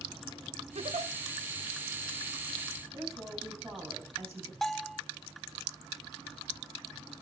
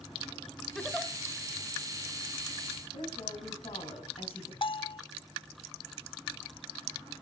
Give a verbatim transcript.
This will be followed as you